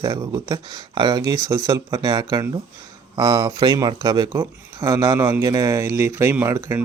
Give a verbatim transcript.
ಆಗೋಗುತ್ತೆ. ಹಾಗಾಗಿ ಸ್ವಲ್ಪ ಸ್ವಲ್ಪನೇ ಹಾಕೊಂಡು ಫ್ರೈ ಮಾಡ್ಕೋಬೇಕು. ನಾನು ಹಂಗೇ ಇಲ್ಲಿ ಫ್ರೈ ಮಾಡ್ಕೊಂಡು